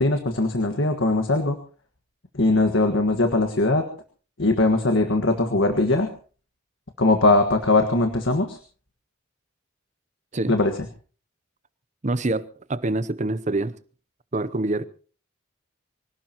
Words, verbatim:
Sí, nos parchamos en el río, comemos algo y nos devolvemos ya para la ciudad y podemos salir un rato a jugar billar, como para acabar como empezamos. ¿Qué le Sí. parece? No, sí, a- apenas, apenas estaría jugar con billar.